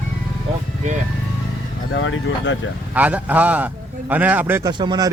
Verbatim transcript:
Okay આદાવાળી જોરદાર છે. આદા હા, અને આપણે કસ્ટમરના